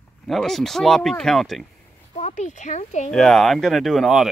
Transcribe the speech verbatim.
That was some sloppy counting. Sloppy counting? Yeah, I'm going to do an audit.